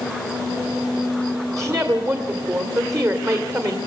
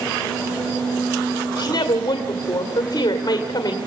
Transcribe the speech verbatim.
Never would before, for fear it might come in